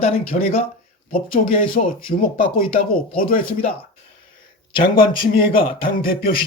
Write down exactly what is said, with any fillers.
다는 견해가 법조계에서 주목받고 있다고 보도했습니다. 장관 추미애가 당대표 시